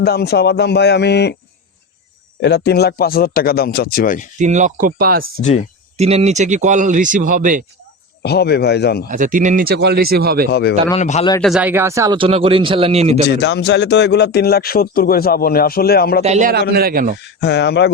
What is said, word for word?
দাম চাওয়া দাম ভাই আমি এটা তিন লাখ পাঁচ হাজার টাকা দাম চাচ্ছি ভাই। তিন লক্ষ পাঁচ? জি। তিনের নিচে কি কল রিসিভ হবে? হবে ভাই জান। আচ্ছা তিনের নিচে কল রিসিভ হবে, তার মানে ভালো একটা জায়গা আছে, আলোচনা করে ইনশাআল্লাহ নিয়ে নিতে পারবেন। দাম চাইলে তো এগুলা তিন লাখ সত্তর করে চাবো না আসলে আমরা। তাইলে আর আপনারা কেন? হ্যাঁ আমরা